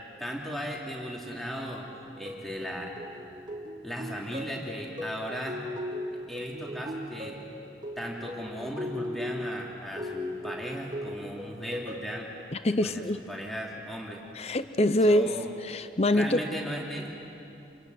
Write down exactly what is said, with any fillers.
Tanto ha evolucionado este, la, la familia que ahora he visto casos que tanto como hombres golpean a, a sus parejas, como mujeres golpean pues, a sus Sí, parejas hombres. eso es. Eso Mano, tú, realmente no es de,